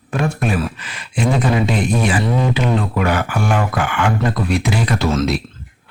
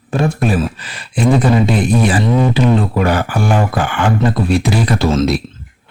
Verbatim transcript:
బ్రతకలేము. ఎందుకనంటే ఈ అన్నిటిలో కూడా అల్లాహ్ ఒక ఆజ్ఞకు వ్యతిరేకత ఉంది.